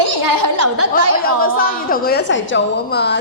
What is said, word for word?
竟然係喺劉德雞，我有個生意同佢一齊做啊嘛。